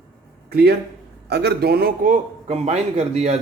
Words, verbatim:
Clear? अगर दोनों को कंबाइन कर दिया